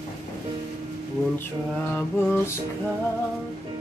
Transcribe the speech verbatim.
When troubles come